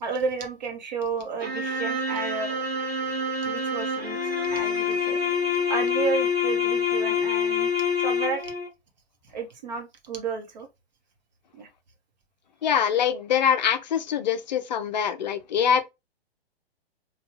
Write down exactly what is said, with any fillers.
Algorithm can show a decision as a, which was reached as we say earlier it will be given and somewhere it's not good also. Yeah. Yeah, like there are access to justice somewhere, like A I